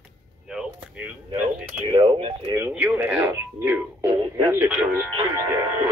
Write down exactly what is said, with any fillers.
No new no message. No new. You have new old messages. Tuesday.